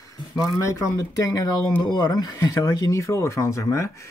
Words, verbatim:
Want mij kwam de tank net al om de oren. Daar word je niet vrolijk van, zeg maar.